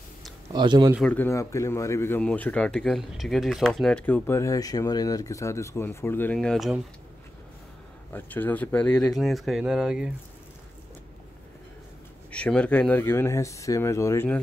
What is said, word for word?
आज हम अनफोल्ड करेंगे आपके लिए हमारी बिगम मोस्ट हिट आर्टिकल। ठीक है जी, सॉफ्ट नेट के ऊपर है, शिमर इनर के साथ इसको अनफोल्ड करेंगे आज हम। अच्छा, सबसे पहले ये देख लें, इसका इनर आ गया, शिमर का इनर गिवन है सेम एज ओरिजिनल।